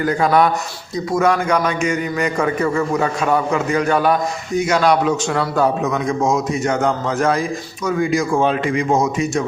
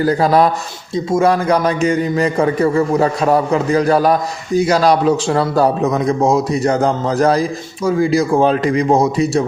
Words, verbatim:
लिखा ना कि पुरान गाना के रीमेक करके ओके पूरा ख़राब कर दिया जाला। ये गाना आप लोग सुनम तो आप लोगन के बहुत ही ज़्यादा मज़ा आई और वीडियो क्वालिटी भी बहुत ही